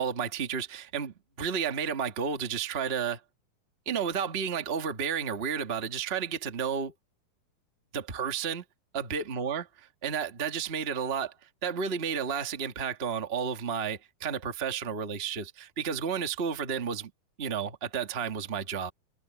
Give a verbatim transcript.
all of my teachers. And really, I made it my goal to just try to, you know, without being like overbearing or weird about it, just try to get to know the person a bit more. And that, that just made it a lot, that really made a lasting impact on all of my kind of professional relationships, because going to school for then was, you know, at that time was my job.